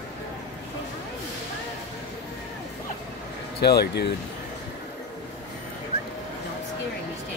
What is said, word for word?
Tell her, dude.